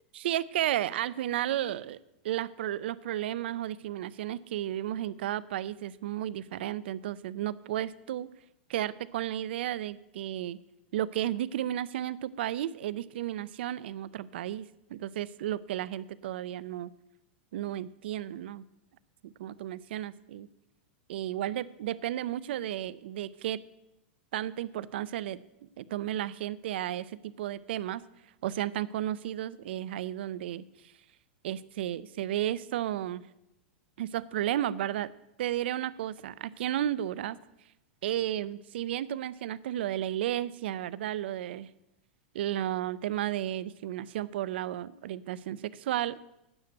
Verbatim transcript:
Sí, es que al final las pro- los problemas o discriminaciones que vivimos en cada país es muy diferente, entonces no puedes tú quedarte con la idea de que lo que es discriminación en tu país es discriminación en otro país. Entonces, lo que la gente todavía no, no entiende, ¿no? Así como tú mencionas. Y, y igual de- depende mucho de, de qué tanta importancia le eh, tome la gente a ese tipo de temas o sean tan conocidos, es ahí donde este, se ve eso, esos problemas, ¿verdad? Te diré una cosa, aquí en Honduras, eh, si bien tú mencionaste lo de la iglesia, ¿verdad? Lo de lo- el tema de discriminación por la orientación sexual,